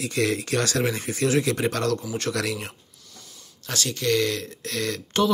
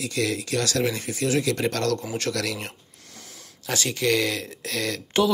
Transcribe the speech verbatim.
y que, y que va a ser beneficioso y que he preparado con mucho cariño. Así que eh, todo